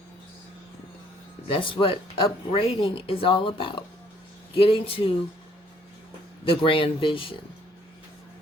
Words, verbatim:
That's what upgrading is all about. Getting to the grand vision.